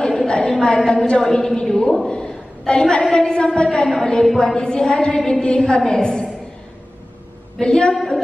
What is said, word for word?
iaitu taklimat tanggungjawab individu. Taklimat akan disampaikan oleh Puan Izzy Hadri binti Khamis. Beliau